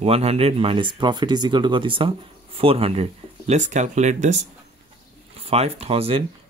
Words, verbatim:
one hundred minus profit is equal to kati cha four hundred. Let's calculate this. five thousand